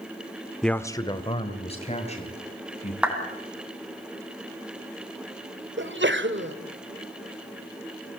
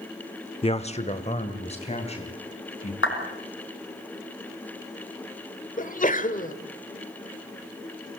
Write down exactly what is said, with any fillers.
The Ostrogoth army was captured.